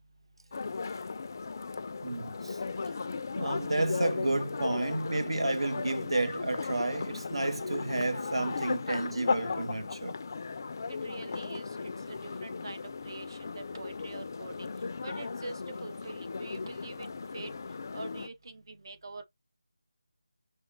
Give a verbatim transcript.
That's a good point. Maybe I will give that a try. It's nice to have something tangible to nurture. It really is. It's a different kind of creation than poetry or coding, but it's just fulfilling. Do you believe in fate, or do you think we make our